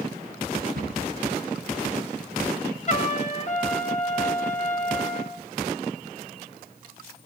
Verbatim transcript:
(no speech)